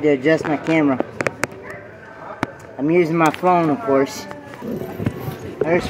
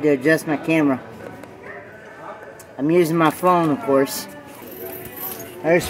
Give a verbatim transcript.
to adjust my camera. I'm using my phone, of course. There's